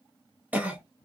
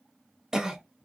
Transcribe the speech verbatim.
(no speech)